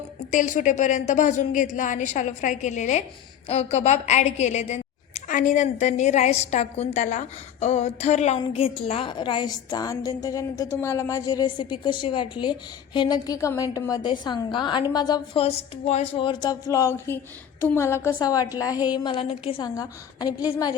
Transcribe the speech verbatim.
तेल सुटेपर्यंत भाजून घेतलं आणि शालो फ्राय केलेले कबाब ॲड केले ते आणि नंतरनी राईस टाकून त्याला थर लावून घेतला राईसचा. आणि देन त्याच्यानंतर तुम्हाला माझी रेसिपी कशी वाटली हे नक्की कमेंटमध्ये सांगा. आणि माझा फर्स्ट व्हॉइस ओव्हरचा व्लॉग ही तुम्हाला कसा वाटला हेही मला नक्की सांगा. आणि प्लीज माझ्या